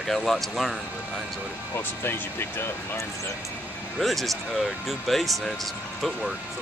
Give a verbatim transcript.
I got a lot to learn, but I enjoyed it. What were some things you picked up and learned today? Really just uh, good base and just footwork.